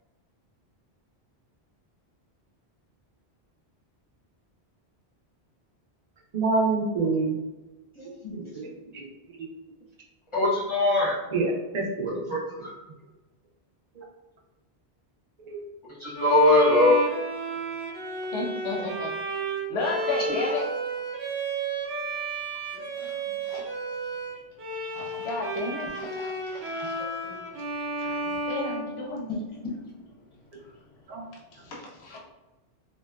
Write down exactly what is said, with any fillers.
Morning, Oh, what you doing? Yeah, that's good. What the fuck is it? What you doing, love? Nothing, damn it. God damn it. Damn, you doing this.